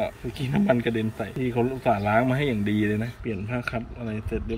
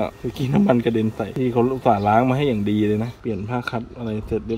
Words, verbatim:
เมื่อกี้น้ำมันกระเด็นใส่พี่เขาฝาล้างมาให้อย่างดีเลยนะเปลี่ยนผ้าคัดอะไรเสร็จ